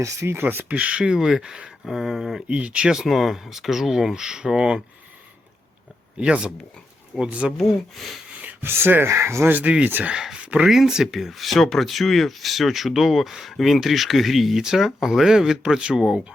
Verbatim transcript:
світла, спішили. І чесно скажу вам, що я забув. От забув. Все, значить, дивіться, в принципі, все працює, все чудово, він трішки гріється, але відпрацював.